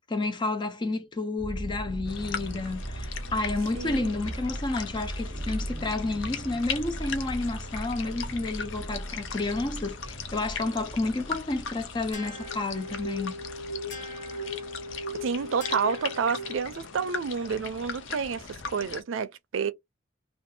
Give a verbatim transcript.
Também fala da finitude da vida. Ai, é muito lindo, muito emocionante. Eu acho que esses filmes que trazem isso, né? Mesmo sendo uma animação, mesmo sendo ele voltado para crianças, eu acho que é um tópico muito importante para se trazer nessa fase também. Sim, total, total. As crianças estão no mundo e no mundo tem essas coisas, né? Tipo,